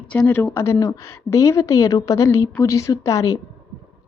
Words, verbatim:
ಜನರು ಅದನ್ನು ದೇವತೆಯ ರೂಪದಲ್ಲಿ ಪೂಜಿಸುತ್ತಾರೆ.